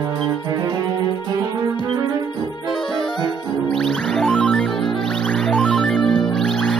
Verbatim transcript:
(no speech)